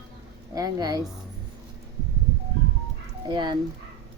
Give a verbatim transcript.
Ayan guys. Ayan.